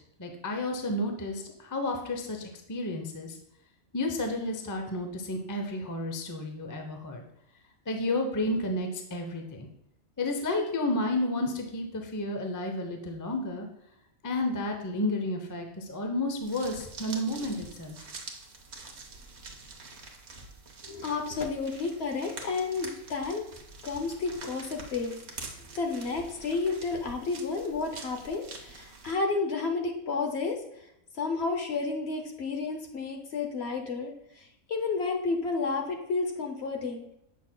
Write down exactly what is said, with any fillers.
Like, I also noticed how after such experiences, you suddenly start noticing every horror story you ever heard. Like, your brain connects everything. It is like your mind wants to keep the fear alive a little longer, and that lingering effect is almost worse than the moment itself. Absolutely correct. And then comes the gossip phase. The next day, you tell everyone what happened, adding dramatic pauses. Somehow, sharing the experience makes it lighter. Even when people laugh, it feels comforting.